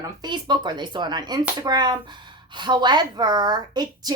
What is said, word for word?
on Facebook or they saw it on Instagram. However, it